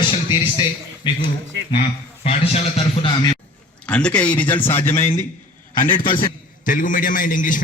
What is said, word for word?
ఆశలు తీరిస్తే మీకు మా పాఠశాల తరఫున మేము అందుకే ఈ రిజల్ట్ సాధ్యమైంది. Hundred percent Telugu medium and English